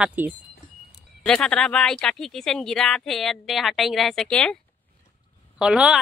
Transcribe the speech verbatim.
हाथीस देखत रह भाई काठी किसन गिरा थे दे हटाई रह सके होल हो।